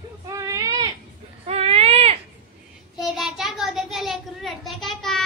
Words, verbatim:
शेजारच्या गोद्याचं लेकरू रडतंय काय?